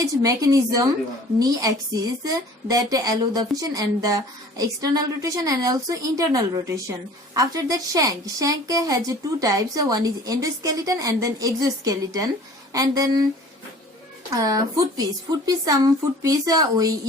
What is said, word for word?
mechanism knee axis that allow the function and the external rotation and also internal rotation. After that, shank. Shank has two types. One is endoskeleton and then exoskeleton. And then uh, foot piece. Foot piece, some foot piece uh, we